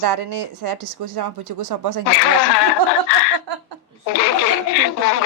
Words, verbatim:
Hari ini saya diskusi sama bojoku sapa sing